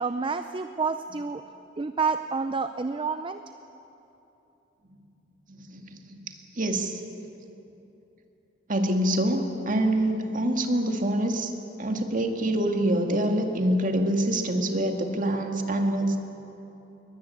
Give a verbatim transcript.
a massive positive impact on the environment? Yes, I think so. And also the forests also play a key role here. They are like incredible systems where the plants, animals